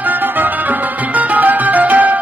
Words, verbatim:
(no speech)